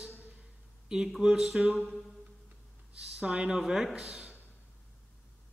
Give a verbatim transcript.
equals to sine of x